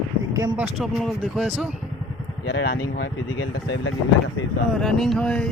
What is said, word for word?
এই কেম্পাছটো আপোনালোকক দেখুৱাই আছোঁ। ইয়াৰে ৰানিং হয়, ফিজিকেল টেষ্ট এইবিলাক যিবিলাক আছে ৰানিং হয়।